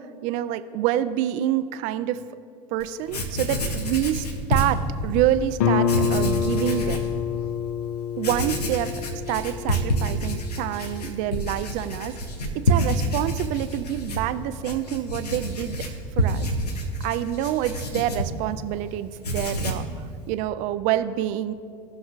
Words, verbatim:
you know, like well-being kind of person, so that we start really start uh, giving them, once they have started sacrificing time, their lives on us, it's our responsibility to give back the same thing what they did for us. I know it's their responsibility, it's their, uh, you know, uh, well being